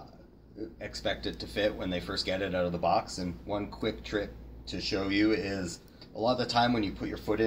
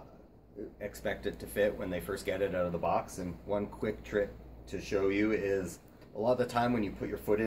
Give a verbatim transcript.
expect it to fit when they first get it out of the box. And one quick trick to show you is a lot of the time when you put your foot in